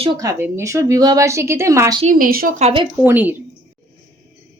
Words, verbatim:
মেশো খাবে, মেশোর বিবাহবার্ষিকীতে মাসি মেশো খাবে পনির।